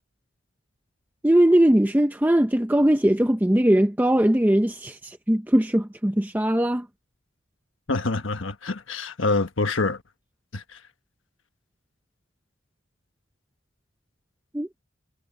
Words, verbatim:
因为那个女生穿了这个高跟鞋之后比那个人高，那个人就心情不爽，就我的沙拉。呃，不是，